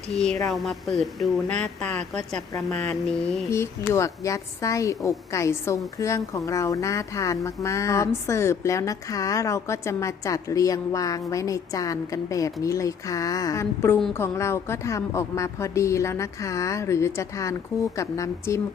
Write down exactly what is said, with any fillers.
ทีเรามาเปิดดูหน้าตาก็จะประมาณนี้พริกหยวกยัดไส้อกไก่ทรงเครื่องของเราน่าทานมากๆพร้อมเสิร์ฟแล้วนะคะเราก็จะมาจัดเรียงวางไว้ในจานกันแบบนี้เลยค่ะการปรุงของเราก็ทำออกมาพอดีแล้วนะคะหรือจะทานคู่กับน้ำจิ้ม